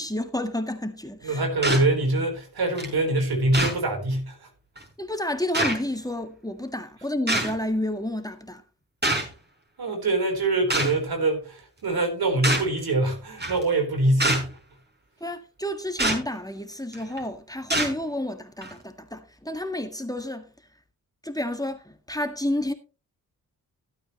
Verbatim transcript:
皮我的感觉。那他可能觉得你真的，他是不是觉得你的水平真的不咋地？你不咋地的话，你可以说我不打，或者你不要来约我，问我打不打。哦，对，那就是可能他的，那他那我们就不理解了，那我也不理解。对啊，就之前打了一次之后，他后面又问我打不打打不打打不打，但他每次都是，就比方说他今天